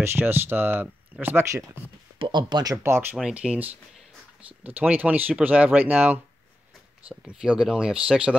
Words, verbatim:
There's just, uh, there's actually a bunch of box twenty eighteens. So the twenty twenty Supers I have right now, so I can feel good, I only have six of them.